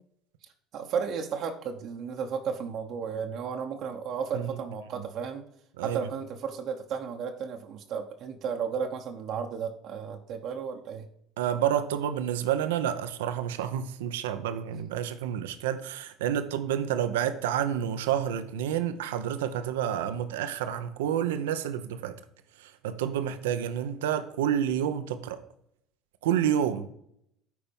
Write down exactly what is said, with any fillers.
آه، فرق يستحق إن أنت تفكر في الموضوع. يعني هو أنا ممكن أوافق لفترة مم. مؤقتة، فاهم؟ حتى لو ايوه. كانت الفرصة دي هتفتح لي مجالات تانية في المستقبل. أنت لو جالك مثلا العرض ده آه، هتقبله ولا إيه؟ آه، بره الطب بالنسبة لنا لا الصراحة مش ه- مش هقبله يعني بأي شكل من الأشكال. لأن الطب أنت لو بعدت عنه شهر اتنين حضرتك هتبقى متأخر عن كل الناس اللي في دفعتك. الطب محتاج إن أنت كل يوم تقرأ، كل يوم.